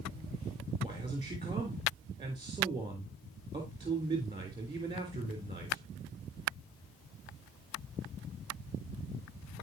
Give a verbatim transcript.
Why hasn't she come? And so on, up till midnight, and even after midnight.